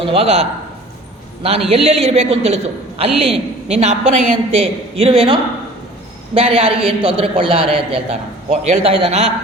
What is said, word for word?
ಅನ್ನುವಾಗ ನಾನು ಎಲ್ಲೆಲ್ಲಿ ಇರಬೇಕು ಅಂತ ತಿಳಿಸು, ಅಲ್ಲಿ ನಿನ್ನ ಅಪ್ಪನೆಯಂತೆ ಇರುವೇನೋ, ಬೇರೆ ಯಾರಿಗೆ ಏನು ತೊಂದರೆ ಕೊಳ್ಳಾರೆ ಅಂತ ಹೇಳ್ತಾನೆ ಹೇಳ್ತಾ ಇದ್ದಾನ.